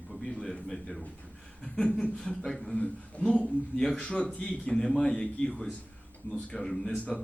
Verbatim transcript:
Побігли мити руки. Так, ну, якщо тільки немає якихось, ну скажімо, нестатусних